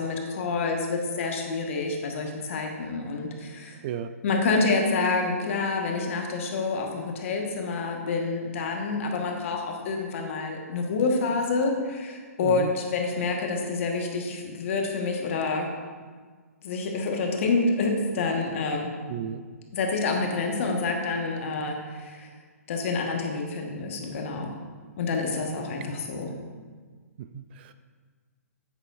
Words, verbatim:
mit Calls wird es sehr schwierig bei solchen Zeiten. Und Ja. man könnte jetzt sagen, klar, wenn ich nach der Show auf dem Hotelzimmer bin, dann, aber man braucht auch irgendwann mal eine Ruhephase. Mhm. Und wenn ich merke, dass die sehr wichtig wird für mich oder sich oder dringend ist, dann äh, Mhm. setze ich da auch eine Grenze und sage dann, äh, dass wir einen anderen Termin finden müssen, genau. Und dann ist das auch einfach so. Mhm.